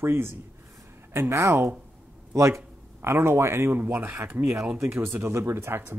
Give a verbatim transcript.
crazy. And now, like, I don't know why anyone would want to hack me. I don't think it was a deliberate attack to